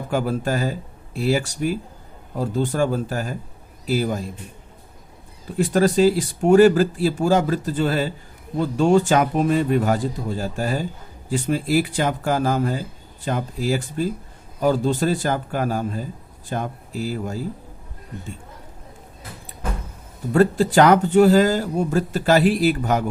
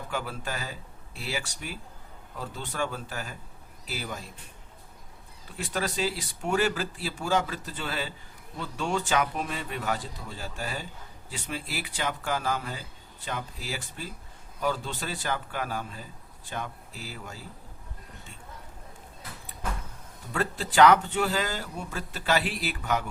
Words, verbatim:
आपका बनता है ए एक्स भी और दूसरा बनता है ए वाई भी। तो इस तरह से इस पूरे वृत्त, ये पूरा वृत्त जो है वो दो चापों में विभाजित हो जाता है, जिसमें एक चाप का नाम है चाप ए एक्स बी और दूसरे चाप का नाम है चाप ए वाई बी। तो वृत्त चाप जो है वो वृत्त का ही एक भाग